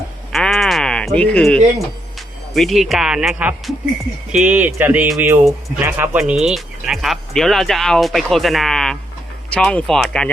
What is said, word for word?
อ่านี่คือวิธีการนะครับที่จะรีวิวนะครับวันนี้นะครับเดี๋ยวเราจะเอาไปโฆษณาช่องฟอร์ดกัน